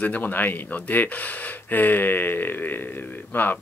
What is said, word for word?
然でもないので、えー、まあ